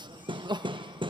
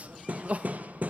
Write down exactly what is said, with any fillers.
(no speech)